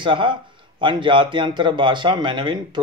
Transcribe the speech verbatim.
සහ අන් ජාත්‍යන්තර භාෂා මැනවින්